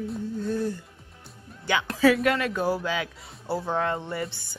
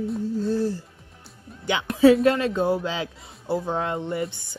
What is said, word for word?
Yeah, we're gonna go back over our lips